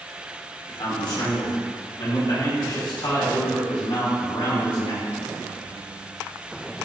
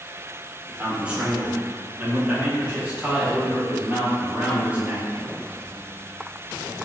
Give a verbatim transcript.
Phantom strangled, and with the handkerchiefs tied over his mouth and around his neck.